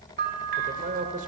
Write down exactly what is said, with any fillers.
Oke,